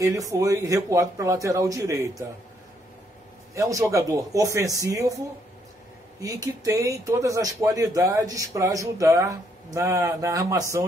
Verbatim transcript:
ele foi recuado para a lateral direita. É um jogador ofensivo e que tem todas as qualidades para ajudar na, na armação